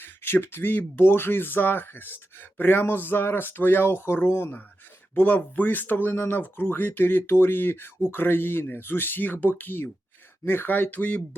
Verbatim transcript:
щоб твій Божий захист, прямо зараз твоя охорона була виставлена навкруги території України з усіх боків. Нехай твої